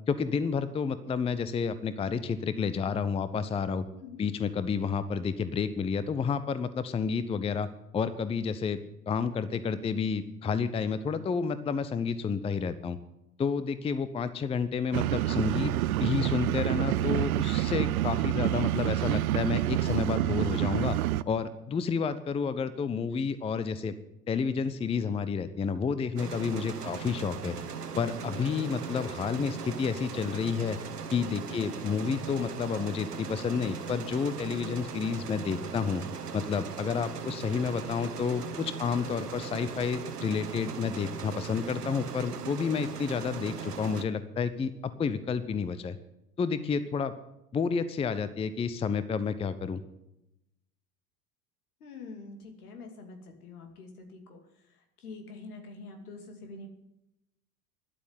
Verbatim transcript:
क्योंकि दिन भर तो मतलब मैं जैसे अपने कार्य क्षेत्र के लिए जा रहा हूँ, वापस आ रहा हूँ, बीच में कभी वहाँ पर देखिए ब्रेक मिल गया, तो वहाँ पर मतलब संगीत वगैरह, और कभी जैसे काम करते-करते भी खाली टाइम है थोड़ा, तो मतलब मैं संगीत सुनता ही रहता हूँ। तो देखिए वो पाँच छह घंटे में मतलब संगीत ही सुनते रहना, तो उससे काफ़ी ज़्यादा मतलब ऐसा लगता है मैं एक समय बाद बोर हो जाऊँगा। और दूसरी बात करूँ अगर, तो मूवी और जैसे टेलीविज़न सीरीज़ हमारी रहती है ना, वो देखने का भी मुझे काफ़ी शौक है। पर अभी मतलब हाल में स्थिति ऐसी चल रही है कि देखिए मूवी तो मतलब अब मुझे इतनी पसंद नहीं, पर जो टेलीविज़न सीरीज़ मैं देखता हूँ, मतलब अगर आपको सही में बताऊँ तो कुछ आम तौर पर साइ-फाई रिलेटेड मैं देखना पसंद करता हूँ, पर वो भी मैं इतनी ज़्यादा देख चुका हूँ, मुझे लगता है कि अब कोई विकल्प ही नहीं बचा है। तो देखिए थोड़ा बोरियत सी आ जाती है कि इस समय पे अब मैं क्या करूँ? हुँ, ठीक है, मैं समझ सकती हूँ आपकी स्थिति को कि कहीं न कहीं आप दोस्तों से भी नहीं